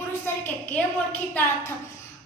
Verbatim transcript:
પુરુષ તરીકે કેમ ઓળખીતા